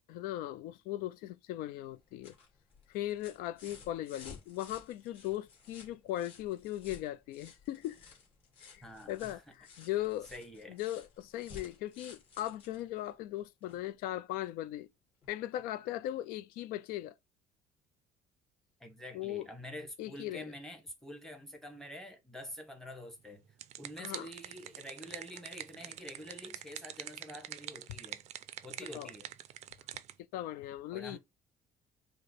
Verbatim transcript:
है ना? उस वो दोस्ती सबसे बढ़िया होती है। फिर आती है कॉलेज वाली, वहाँ पे जो दोस्त की जो क्वालिटी होती है वो गिर जाती है। है हाँ। ना? जो सही है। जो सही में, क्योंकि अब जो है, जब आपने दोस्त बनाए चार पांच बने, एंड तक आते आते वो एक ही बचेगा। वो एग्जैक्टली exactly. अब मेरे एक स्कूल ही के रहेगा। मैंने स्कूल के कम से कम मेरे दस से पंद्रह दोस्त है। उनमें से हाँ। भी रेगुलरली मेरे इतने हैं कि रेगुलरली छह सात जनों से बात मेरी होती है, होती बताओ, होती है। कितना बढ़िया है, मतलब और हम कि